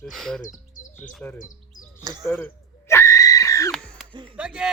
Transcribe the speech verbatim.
Sister, sister, sister.